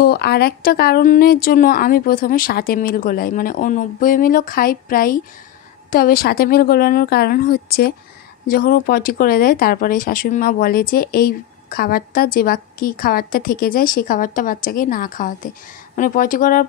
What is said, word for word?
তো আর একটা কারণের জন্য আমি প্রথমে সাত এম এল গোলাই, মানে ও নব্বই এম এলও খাই প্রায়, তবে সাত এম এল গোলানোর কারণ হচ্ছে যখন ও পটি করে দেয় তারপরে শাশুড়ি মা বলে যে এই খাবারটা যে বাকি খাবারটা থেকে যায় সেই খাবারটা বাচ্চাকে না খাওয়াতে, মানে পটি করার